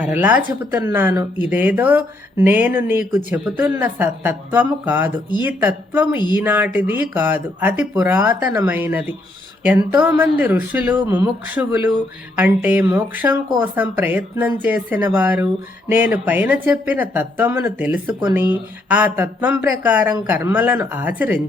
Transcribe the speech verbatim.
మరలా చెబుతున్నాను, ఇదేదో నేను నీకు చెబుతున్న తత్వము కాదు. ఈ తత్వము ఈనాటిది కాదు, అతి పురాతనమైనది. ఎంతోమంది ఋషులు, ముముక్షువులు అంటే మోక్షం కోసం ప్రయత్నం చేసిన వారు నేను పైన చెప్పిన తత్వమును తెలుసుకుని ఆ తత్వం ప్రకారం కర్మలను ఆచరించి